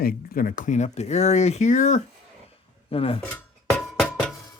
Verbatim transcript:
I'm going to clean up the area here. Going to